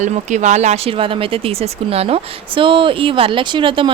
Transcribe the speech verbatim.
మొక్కి వాళ్ళ ఆశీర్వాదం అయితే తీసేసుకున్నాను. సో ఈ వరలక్ష్మి వ్రతం